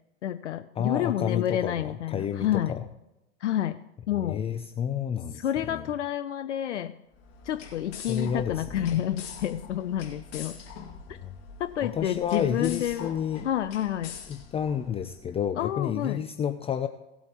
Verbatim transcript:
なんかああ、夜も赤みとか眠れないみが、たいな。かゆみとはい。か。はい。もう、ええ、そうなんですそれがトね。ラウマで、ちょっと生それ嫌きたくなくなですね。りまして、そうなんですよ。かといって私は自イギリ分で、スにはいはいはい。いたんですけど、ああ、逆にイギはい。リスの蚊が